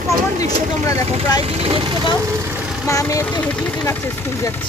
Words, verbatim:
Common দৃশ্য তোমরা দেখো, প্রায় দিনই দেখতে পাও মা মেয়েতে হেঁটে হেঁটে নাচে স্কুল যাচ্ছে।